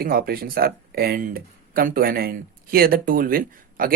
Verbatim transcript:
operations are end come to an end. Here the tool will